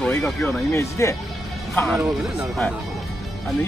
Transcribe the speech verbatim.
を描くようなイメージで、なるほどね、なるほど、はい、あの